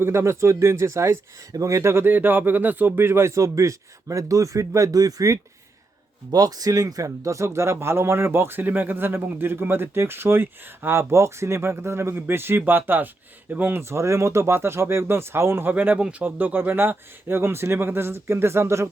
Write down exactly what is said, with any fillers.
কিন্তু আমরা চোদ্দো ইঞ্চি সাইজ এবং এটা এটা হবে কিন্তু চব্বিশ বাই চব্বিশ মানে দুই ফিট বাই দুই ফিট বক্স সিলিং ফ্যান। দর্শক যারা ভালো মানের বক্স সিলিং ফ্যান কিনতে চান এবং দীর্ঘমেয়াদী টেকসই বক্স সিলিং ফ্যান কিনতে চান এবং বেশি বাতাস এবং ঝড়ের মতো বাতাস হবে, একদম সাউন্ড হবে না এবং শব্দ করবে না, এরকম সিলিং ফ্যান কিনতে চান দর্শক